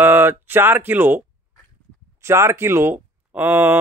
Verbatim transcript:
चार किलो चार किलो